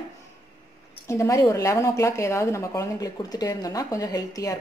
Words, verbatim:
இந்த மாதிரி ஒரு லெவன் ஓ கிளாக் ஏதாவது நம்ம குழந்தைங்களுக்கு கொடுத்துட்டே இருந்தோம்னா கொஞ்சம் ஹெல்த்தியாக இருக்கும்.